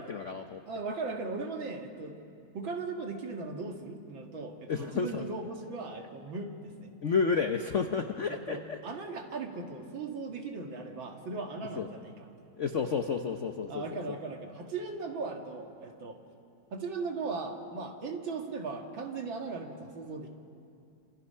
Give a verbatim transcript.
ってるのかなと思って。あ、分かる分かる。俺もね、えっと、他のとこできるならどうするってなると、えっと、もしくは、えっと、無ですね。無無だよね。穴があることを想像できるのであれば、それは穴なんじゃないか。え、そうそうそうそうそうそうそう。あ、分かる分かる分かる。はちぶんのごあると、えっと、はちぶんのごは、まあ、延長すれば完全に穴があることは想像できる。